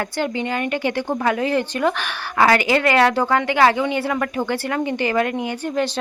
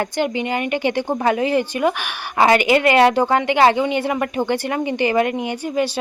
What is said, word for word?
আছে। আর বিরিয়ানিটা খেতে খুব ভালোই হয়েছিল। আর এর দোকান থেকে আগেও নিয়েছিলাম বাট ঠকেছিলাম, কিন্তু এবারে নিয়েছি বেশ